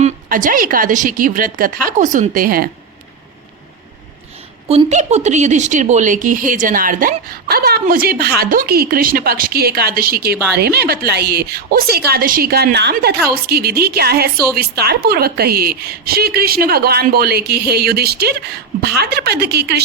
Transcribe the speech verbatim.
हम अजय एकादशी की व्रत कथा को सुनते हैं। कुंती पुत्र युधिष्ठिर बोले कि हे जनार्दन, अब आप मुझे भादों की कृष्ण पक्ष की एकादशी के बारे में बतलाइए। उस एकादशी का नाम तथा उसकी विधि क्या है, सो विस्तार पूर्वक कहिए। श्री कृष्ण भगवान बोले कि हे युधिष्ठिर, भाद्रपद की कृष्ण